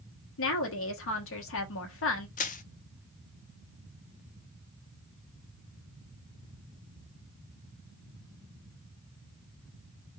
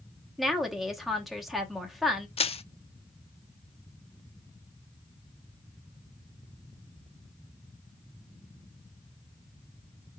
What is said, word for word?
Nowadays, hunters have more fun.